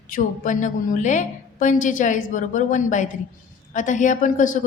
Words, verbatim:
चोपन्न गुणुले पंचेचाळीस बरोबर वन बाय थ्री. आता हे आपण कसं करू